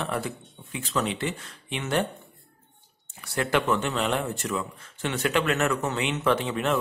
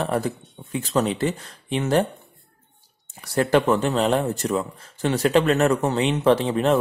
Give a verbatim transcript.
அது ஃபிக்ஸ் பண்ணிவிட்டு இந்த செட்டப் வந்து மேலே வச்சுருவாங்க. ஸோ இந்த செட்டப்பில் என்ன இருக்கும், மெயின் பார்த்திங்க அப்படின்னா